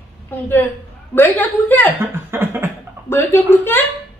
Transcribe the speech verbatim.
Ok. Bế cho tôi chứ. Bế cho tôi chứ.